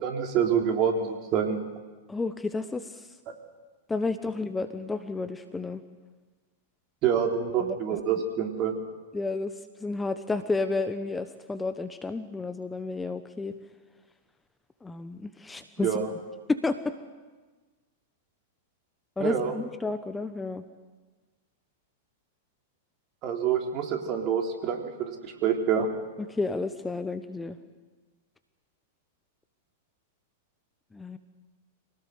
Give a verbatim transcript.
dann ist ja so geworden sozusagen. Oh, okay, das ist. Da wäre ich doch lieber, dann doch lieber die Spinne. Ja, dann doch lieber das auf jeden Fall. Ja, das ist ein bisschen hart. Ich dachte, er wäre irgendwie erst von dort entstanden oder so, dann wäre ja okay. Ähm, Ja, Aber ja, das ist ja. auch stark, oder? Ja. Also ich muss jetzt dann los. Ich bedanke mich für das Gespräch, ja. Okay, alles klar, danke dir. Äh,